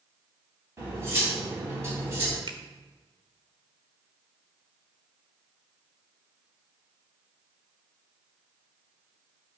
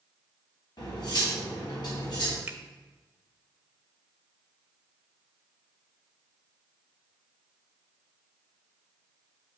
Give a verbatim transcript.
(no speech)